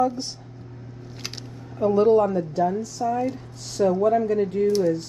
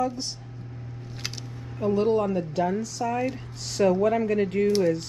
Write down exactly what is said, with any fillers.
a little on the done side. So what I'm going to do is